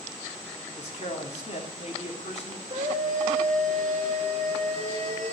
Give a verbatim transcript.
Carolyn Smith may be a person